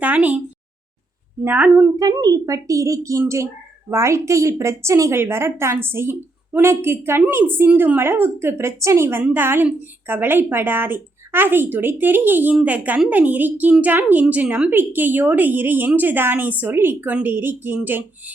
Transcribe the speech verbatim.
தானே? நான் உன் கண்ணில் பட்டு இருக்கின்றேன். வாழ்க்கையில் பிரச்சனைகள் வரத்தான் செய்யும். உனக்கு கண்ணில் சிந்தும் அளவுக்கு பிரச்சனை வந்தாலும் கவலைப்படாதே. அதை துடைத்தெறிய இந்த கந்தன் இருக்கின்றான் என்று நம்பிக்கையோடு இரு என்று தானே சொல்லிக் கொண்டு இருக்கின்றேன்.